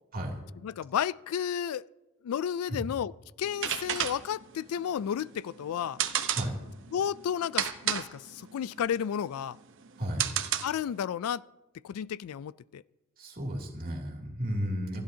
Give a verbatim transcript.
はい。なんかバイク乗る上での危険性を分かってても乗るってことは、はい。相当なんか、なんですか、そこに惹かれるものがはい。あるんだろうなって個人的には思ってて。そうですね。うん、や